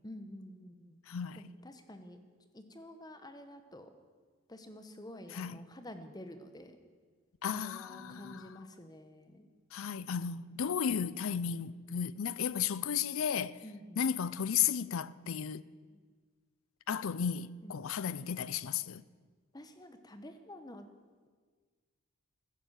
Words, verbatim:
うんうんうんうん。でもはい。確かに胃腸があれだと私もすごいあのはい。肌に出るので、それは感じまあすね。あ、はい。あの、どういうタイミング、なんかやっぱ食事でうん何かを取りすぎたっていう後に、こう、うん。肌に出たりします？私なんか食べ物